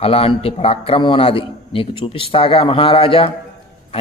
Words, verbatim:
అలాంటి పరాక్రమం నాది, నీకు చూపిస్తాగా మహారాజా